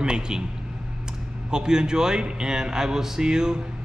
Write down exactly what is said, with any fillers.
making. Hope you enjoyed, and I will see you